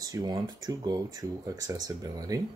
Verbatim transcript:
You want to go to accessibility.